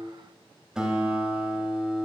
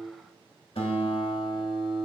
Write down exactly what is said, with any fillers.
(no speech)